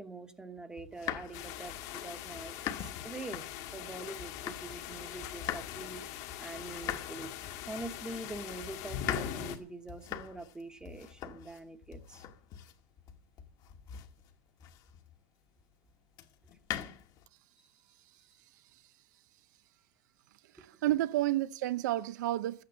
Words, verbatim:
emotional narrator adding a depth without noise. Way for Bollywood to use music is subtly and meaningfully. Honestly, the music of Indian T V deserves more appreciation than it gets. Another point that stands out is how the